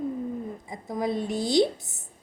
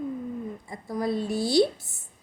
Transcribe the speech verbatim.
Hmm, at তোমার lips